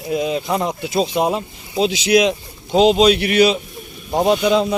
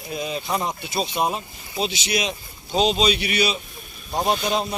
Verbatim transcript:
e, kan hattı çok sağlam. O dişiye kovboy giriyor. Baba tarafından